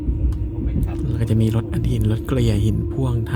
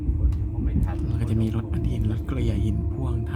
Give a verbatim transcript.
มันก็จะมีรถอันหินรถเกลี่ยหินพ่วง